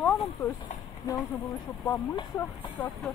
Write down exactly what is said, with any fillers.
Планом, то есть мне нужно было еще помыться, как-то